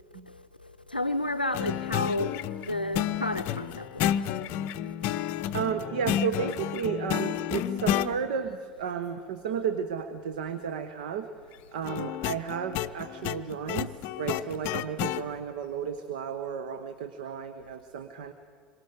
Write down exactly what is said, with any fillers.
Tell me more about like how the product concept works. Um, yeah, so basically, um, it's a part of, um, for some of the desi designs that I have, um, I have actual drawings, right? So like I'll make a drawing of a lotus flower, or I'll make a drawing of some kind